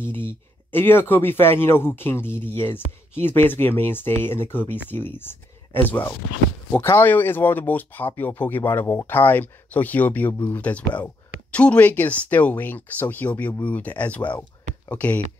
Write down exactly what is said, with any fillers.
Dedede. If you're a Kobe fan, you know who King Dedede is. He's basically a mainstay in the Kobe series as well. Lucario is one of the most popular Pokemon of all time, so he'll be removed as well. Toon Link is still Link, so he'll be removed as well. Okay,